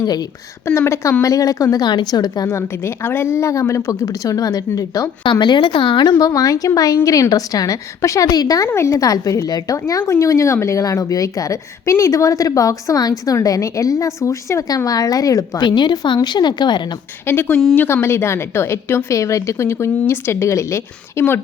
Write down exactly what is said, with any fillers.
കഴിയും. അപ്പം നമ്മുടെ കമ്മലുകളൊക്കെ ഒന്ന് കാണിച്ചു കൊടുക്കാമെന്ന് പറഞ്ഞിട്ടില്ലേ, അവളെല്ലാ കമ്മലും പൊക്കി പിടിച്ചുകൊണ്ട് വന്നിട്ടുണ്ട് കേട്ടോ. കമ്മലുകൾ കാണുമ്പോൾ വാങ്ങിക്കാൻ ഭയങ്കര ഇൻട്രസ്റ്റ് ആണ്, പക്ഷേ അത് ഇടാൻ വലിയ താല്പര്യമില്ല കേട്ടോ. ഞാൻ കുഞ്ഞു കുഞ്ഞു കമ്മലുകളാണ് ഉപയോഗിക്കാറ്. പിന്നെ ഇതുപോലത്തെ ഒരു ബോക്സ് വാങ്ങിച്ചതുകൊണ്ട് തന്നെ എല്ലാം സൂക്ഷിച്ച് വെക്കാൻ വളരെ എളുപ്പമാണ്. പിന്നെ ഒരു ഫംഗ്ഷനൊക്കെ വരണം. എൻ്റെ കുഞ്ഞു കമ്മൽ ഇതാണ് കേട്ടോ, ഏറ്റവും ഫേവറേറ്റ് കുഞ്ഞു കുഞ്ഞു സ്റ്റഡുകളില്ലേ, ഈ